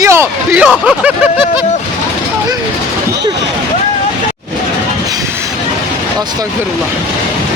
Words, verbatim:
뛰어! 뛰어! Astagfirullah.